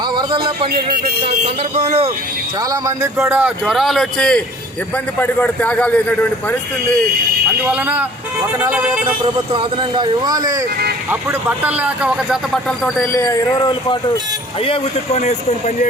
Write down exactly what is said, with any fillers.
ఆ వరదల్లో పనిచేసిన సందర్భంలో చాలా మందికి కూడా జ్వరాలు వచ్చి ఇబ్బంది పడి కూడా త్యాగాలు చేసినటువంటి పరిస్థితి. అందువలన ఒక నెల వేతన ప్రభుత్వం అదనంగా ఇవ్వాలి. అప్పుడు బట్టలు లేక ఒక జత బట్టలతో వెళ్ళి ఇరవై రోజుల పాటు అయ్యే ఉతుక్కొని వేసుకొని పనిచేయాలి.